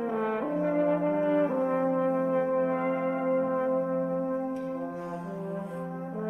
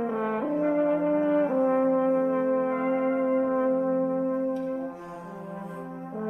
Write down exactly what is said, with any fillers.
(no speech)